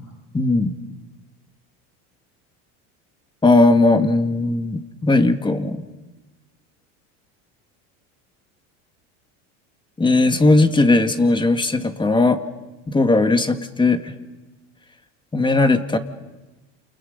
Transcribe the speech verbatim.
うん。ああ、まあ、うーん、まあ、いいかも。えー、掃除機で掃除をしてたから、音がうるさくて、褒められた